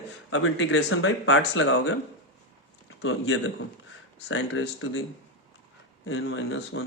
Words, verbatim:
अब integration by parts लगाओगे तो ये देखो sign raise to the N minus one